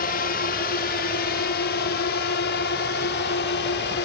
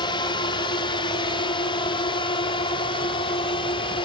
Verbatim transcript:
(no speech)